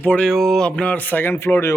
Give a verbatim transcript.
উপরেও আপনার সেকেন্ড ফ্লোরেও